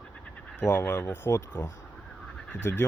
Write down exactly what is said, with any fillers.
плаває в охотку. І тоді